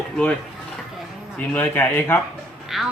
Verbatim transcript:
ลุยชิมเลยแกะเองครับ